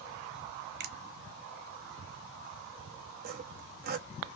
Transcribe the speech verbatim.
(no speech)